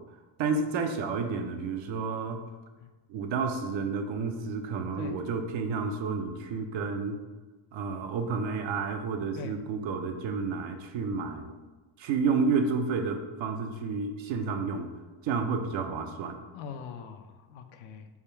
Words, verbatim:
但是再小一点的，比如说五到十人的公司，可能我就偏向说你去跟呃 OpenAI 或者是 Google 的 Gemini 去买，去用月租费的方式去线上用，这样会比较划算。哦 ，OK。